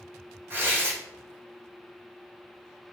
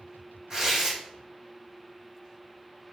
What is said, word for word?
(no speech)